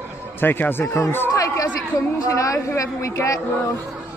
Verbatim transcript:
Take it as it comes? Take it as it comes, you know, whoever we get, we'll